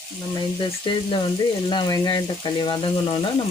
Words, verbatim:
நம்ம இந்த ஸ்டேஜில் வந்து எல்லாம் வெங்காயம் தக்காளி வதங்கணுன்னா நம்ம